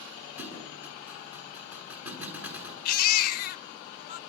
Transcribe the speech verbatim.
(no speech)